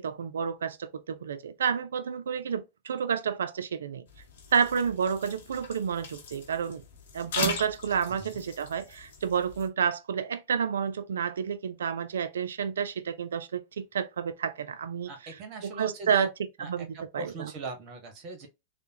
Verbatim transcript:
তখন বড় কাজটা করতে ভুলে যাই। তো আমি প্রথম এ করি কি যে ছোট কাজটা ফার্স্ট এ সেরে নেই। তারপরে আমি বড় কাজে পুরোপুরি মনোযোগ দেই। কারণ আ বড় কাজগুলো আমার ক্ষেত্রে যেটা হয় যে বড় কোন টাস্ক করলে একটানা মনোযোগ না দিলে কিন্তু আমার যে অ্যাটেনশন টা সেটা কিন্তু আসলে ঠিকঠাকভাবে থাকে না। আমি আ এখানে আসলে হচ্ছে ফোকাসটা যে আ ঠিকঠাকভাবে একটা দিতে পারি প্রশ্ন না। ছিল আপনার কাছে যে